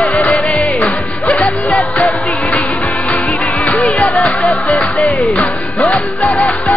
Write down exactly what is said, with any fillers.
Oh,